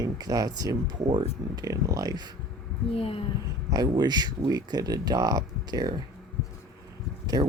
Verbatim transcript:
think that's important in life. Yeah. I wish we could adopt their their